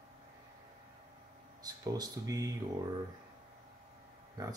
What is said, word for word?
supposed to be or not